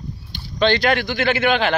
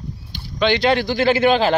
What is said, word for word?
पाहिजे आधी तू तिला किती वेळा खायला